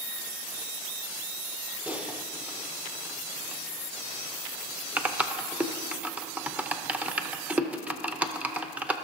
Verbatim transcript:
(no speech)